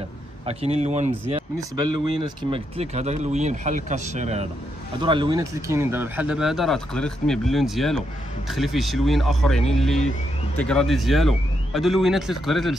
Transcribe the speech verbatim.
كاينين اللوان مزيان. بالنسبه للوينات كما قلت لك، هذا اللوين بحال الكاشيري، هذا هادو راه اللوينات اللي كاينين دابا. بحال دابا هذا راه تقدري تخدميه باللون ديالو، تدخلي فيه شي لوين اخر يعني اللي الديكرادي ديالو. هادو اللوينات اللي تقدري